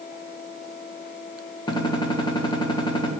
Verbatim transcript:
(no speech)